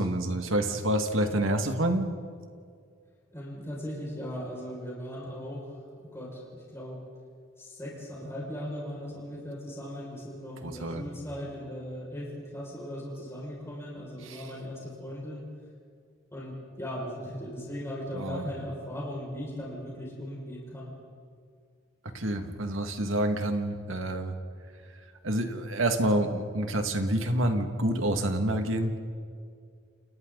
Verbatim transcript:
Also ich weiß, war es vielleicht deine erste Freundin? Ähm, tatsächlich ja. Also, wir waren auch oh Gott, ich glaube, sechseinhalb Jahre waren das ungefähr zusammen. Wir sind noch in der Brutal. Schulzeit in der elften Klasse oder so zusammengekommen. Also, das war meine erste Freundin. Und ja, also d deswegen habe ich da auch gar Wow. keine Erfahrung, wie ich damit wirklich umgehen kann. Okay, also was ich dir sagen kann, äh also erst mal, um klarzustellen, wie kann man gut auseinandergehen?